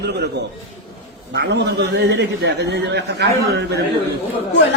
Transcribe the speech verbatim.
ভালো মতন করে